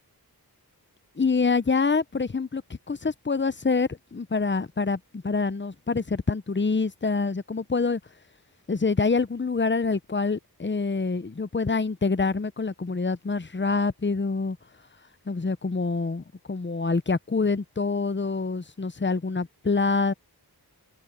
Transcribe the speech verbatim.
Y allá, por ejemplo, ¿qué cosas puedo hacer para, para, para no parecer tan turista? O sea, ¿cómo puedo, o sea, ¿hay algún lugar en el cual eh, yo pueda integrarme con la comunidad más rápido? O sea, como, como al que acuden todos, no sé, alguna plaza.